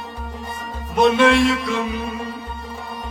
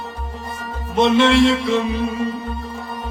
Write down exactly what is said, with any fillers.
वनयुगम्